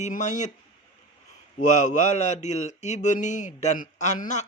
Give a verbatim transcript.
mayit, wa waladil ibni dan anak